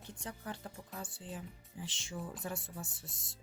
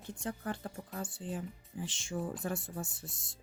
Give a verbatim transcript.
Ця карта показує, що зараз у вас ось